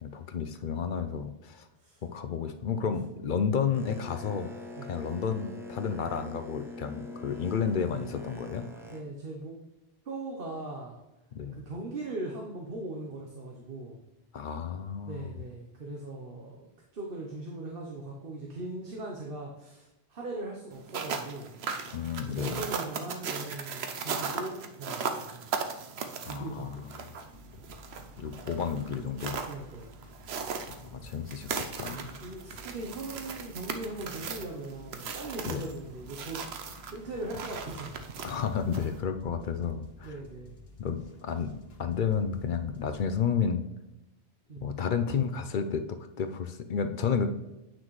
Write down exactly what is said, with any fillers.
버킷리스트 중 하나여서 꼭 가보고 싶어요. 그럼 런던에 가서 그냥 런던 다른 나라 안 가고 그냥 그 잉글랜드에만 있었던 거예요? 네, 제 목표가 네. 그 경기를 한번 보고 오는 거였어가지고. 아. 네, 네. 그래서 그쪽을 중심으로 해가지고 갔고 이제 긴 시간 제가 할애를 할 수가 없어가지고. 음, 네. 그리고 보방 육일 정도. 네, 네. 아, 재밌으시겠다. 특히 한 경기에 한번 보시려면 빨리 보여주는데 이제 은퇴를 할 것 같아서. 아, 네, 그럴 것 같아서. 네, 네. 안, 안 되면 그냥 나중에 손흥민 뭐 다른 팀 갔을 때 또 그때 볼 수. 그러니까 저는 그